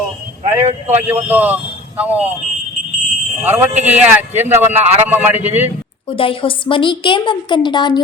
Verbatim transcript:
ಪ್ರಾಯೋಗಿಕವಾಗಿ ಒಂದು ನಾವು ಅರವಟ್ಟಿಗೆಯ ಕೇಂದ್ರವನ್ನು ಆರಂಭ ಮಾಡಿದ್ದೀವಿ. Uday Hosmani, KMM Kannada news.